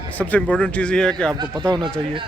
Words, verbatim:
सबसे इम्पोर्टेंट चीज़ ये है कि आपको पता होना चाहिए